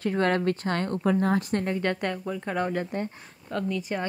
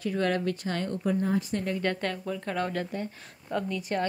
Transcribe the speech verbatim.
Chit वगैरह बिछाएं, ऊपर नाचने लग जाता है, ऊपर खड़ा हो जाता है। तो अब नीचे आ